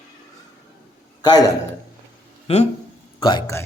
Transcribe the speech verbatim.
काय झालं? काय काय